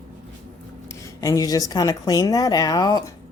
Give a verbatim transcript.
And you just kind of clean that out.